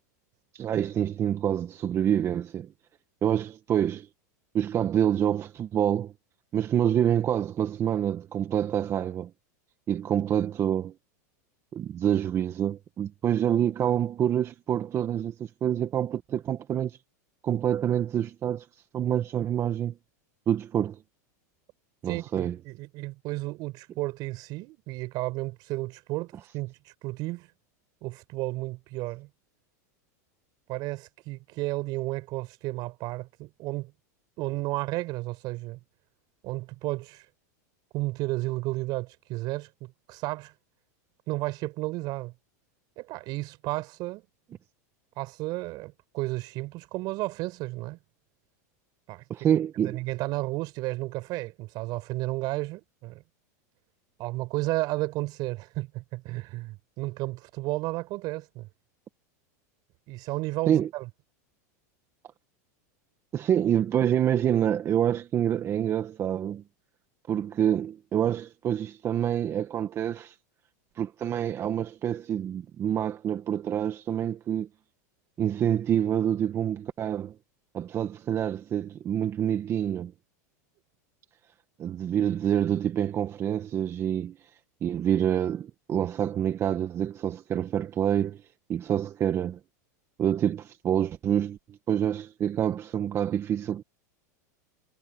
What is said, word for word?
Há este instinto quase de sobrevivência. Eu acho que depois o escape deles é o futebol, mas como eles vivem quase uma semana de completa raiva e de completo desajuízo, depois ali acabam por expor todas essas coisas e acabam por ter comportamentos completamente desajustados que só mancham a imagem do desporto. Não Sim, e, sei. e- e depois o, o desporto em si, e acaba mesmo por ser o desporto, recintos desportivos, o futebol muito pior. Parece que, que é ali um ecossistema à parte onde, onde não há regras, ou seja, onde tu podes cometer as ilegalidades que quiseres, que, que sabes que não vais ser penalizado. Epá, e isso passa, passa por coisas simples como as ofensas, não é? Pá, que- Sim, quer dizer, e- ninguém está na rua, se estiveres num café e começares a ofender um gajo, eh, alguma coisa há de acontecer. Num campo de futebol nada acontece, né? Isso é o nível sim, zero. sim, e depois imagina, eu acho que engra- é engraçado porque eu acho que depois isto também acontece porque também há uma espécie de máquina por trás também que incentiva do tipo um bocado, apesar de se calhar ser muito bonitinho de vir dizer do tipo em conferências e, e vir a lançar comunicados a dizer que só se quer o fair play e que só se quer do tipo futebol justo, depois acho que acaba por ser um bocado difícil